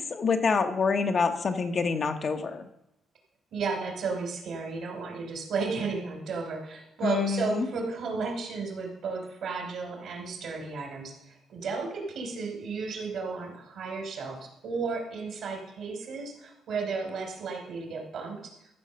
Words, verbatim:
without worrying about something getting knocked over. Yeah, that's always scary. You don't want your display getting knocked over. Well, so Hmm. for collections with both fragile and sturdy items, the delicate pieces usually go on higher shelves or inside cases where they're less likely to get bumped.